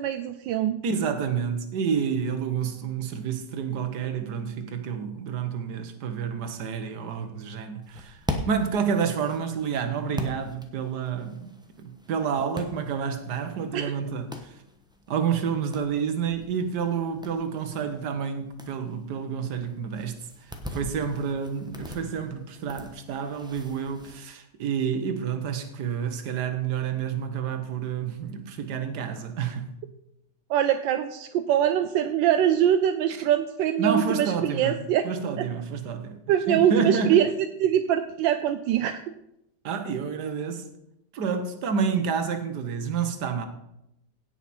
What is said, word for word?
meio do filme. Exatamente. E alugam-se um serviço de stream qualquer e pronto, fica aquilo durante um mês para ver uma série ou algo do género. Mas de qualquer das formas, Liana, obrigado pela, pela aula que me acabaste de dar relativamente a alguns filmes da Disney e pelo, pelo conselho também, pelo, pelo conselho que me deste. Foi sempre, foi sempre prestável, digo eu. E, e pronto, acho que se calhar o melhor é mesmo acabar por, por ficar em casa. Olha, Carlos, desculpa lá não ser melhor ajuda, mas pronto, foi a minha não, última experiência. Foste ótima, foste ótima. Foi a minha última experiência e decidi partilhar contigo. Ah, eu agradeço. Pronto, também em casa, como tu dizes, não se está mal.